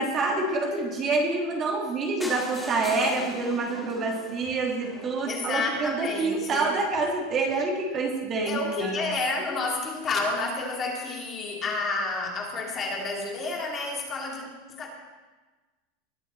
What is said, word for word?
engraçado que outro dia ele me mandou um vídeo da Força Aérea fazendo umas acrobacias e tudo. Exatamente. No quintal da casa dele, olha que coincidência. Eu que é no nosso quintal. Nós temos aqui a, a Força Aérea Brasileira, né? A escola de